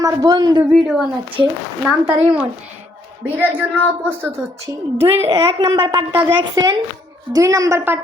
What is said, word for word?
আমার বন্ধু ভিডিও বানাচ্ছে, নাম তার ইমন। ভিডিওর জন্য প্রস্তুত হচ্ছি। দুই এক নাম্বার পার্টটা দেখছেন, দুই নাম্বার পার্ট